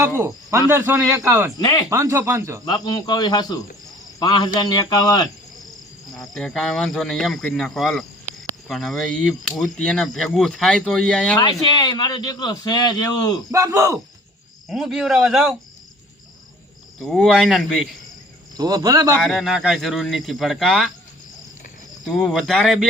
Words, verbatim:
બાપુ પંદરસો ને એકાવન નહીં પાંચસો પાંચસો બાપુ હું કહું હાસુ પાંચ હજાર ને એકાવન તે કાંઈ વાંધો નહીં એમ કરી નાખો હાલો પણ હવે ઈ ભૂત એને ભેગું થાય તો ઈ અહીંયા છે મારો દીકરો છે જેવું બાપુ હું બીવરાવા જાઉં તું આઈના ને બે તો ભલે બાપુ તારે ના કાંઈ જરૂર નથી ભડકા તું વધારે બે